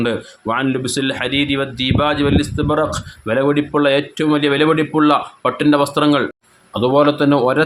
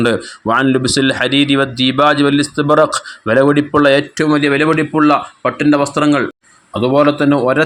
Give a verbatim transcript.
van ലുബ്സിൽ Hariri വദ്ദീബാജ് വല്ലിസ്തിബ്റഖ്, വിലപിടിപ്പുള്ള ഏറ്റവും വലിയ വിലപിടിപ്പുള്ള പട്ടിൻ്റെ വസ്ത്രങ്ങൾ, അതുപോലെ തന്നെ ഒര